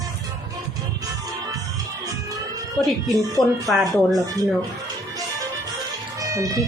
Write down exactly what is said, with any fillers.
ก็ที่กินปนปลาโดนหรอกพี่น้องน้ำพริก